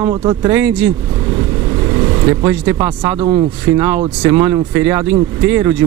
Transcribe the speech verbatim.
Mototrend, depois de ter passado um final de semana, um feriado inteiro de